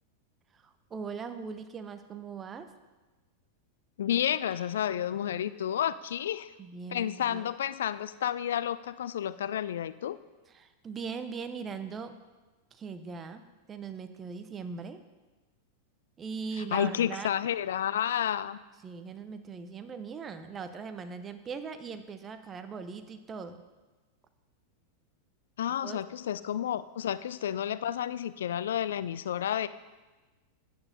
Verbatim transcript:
Hola Juli, ¿qué más? ¿Cómo vas? Bien, gracias a Dios, mujer. ¿Y tú aquí? Bien, Pensando, bien. pensando esta vida loca con su loca realidad. ¿Y tú? Bien, bien, mirando que ya se nos metió diciembre y la Ay, qué verdad, exagerada. sí, se nos metió diciembre, mija. La otra semana ya empieza y empieza a sacar arbolito y todo. Ah, o sea ¿Vos? que usted es como, o sea que usted no le pasa ni siquiera lo de la emisora de